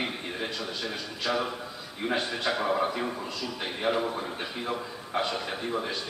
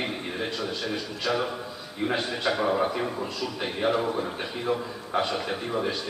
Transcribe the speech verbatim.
y derecho de ser escuchado y una estrecha colaboración, consulta y diálogo con el tejido asociativo de este